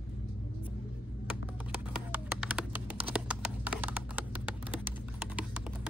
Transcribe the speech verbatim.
(no speech)